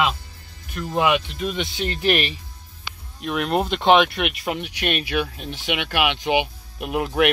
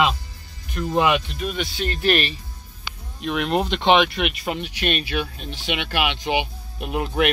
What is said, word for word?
Now, to, uh, to do the C D, you remove the cartridge from the changer in the center console, the little gray